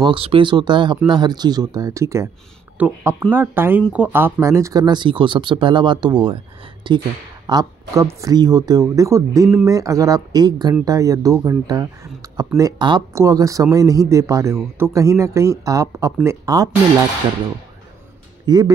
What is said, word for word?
Work space होता है, अपना हर चीज़ होता है, ठीक है। तो अपना टाइम को आप मैनेज करना सीखो, सबसे पहला बात तो वो है, ठीक है। आप कब फ्री होते हो, देखो दिन में अगर आप एक घंटा या दो घंटा अपने आप को अगर समय नहीं दे पा रहे हो तो कहीं ना कहीं आप अपने आप में लैग कर रहे हो। ये